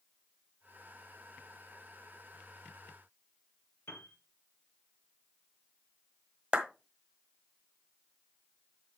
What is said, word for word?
(no speech)